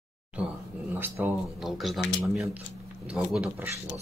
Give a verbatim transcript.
Настал долгожданный момент. Два года прошло